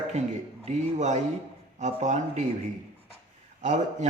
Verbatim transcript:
रखेंगे D Y upon D we. अब